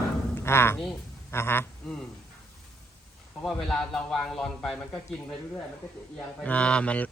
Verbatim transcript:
อ่านี้อ่าฮะอืมเพราะว่าเวลาเราวางรอนไปมันก็กินไปเรื่อยๆมันก็จะเอียงไปอ่ามัน